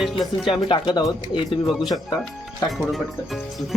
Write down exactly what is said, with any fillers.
लसूणचे आम्ही टाकत आहोत, हे तुम्ही बघू शकता. टाक थोडं पटकन.